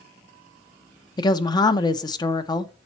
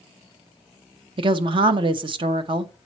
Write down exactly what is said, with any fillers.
because Muhammad is historical.